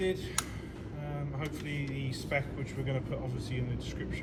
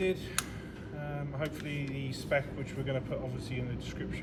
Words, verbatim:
Um, hopefully the spec, which we're going to put obviously in the description.